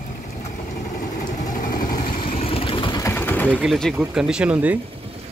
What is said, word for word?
Vehicle వచ్చి good condition ఉంది.